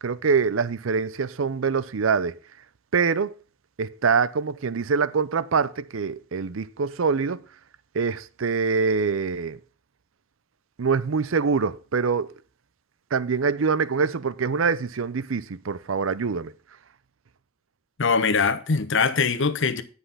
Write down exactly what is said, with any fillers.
creo que las diferencias son velocidades, pero está como quien dice la contraparte, que el disco sólido, este, no es muy seguro, pero también ayúdame con eso porque es una decisión difícil, por favor, ayúdame. No, mira, de entrada te digo que